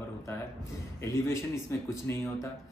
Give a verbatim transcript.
होता है। एलिवेशन इसमें कुछ नहीं होता।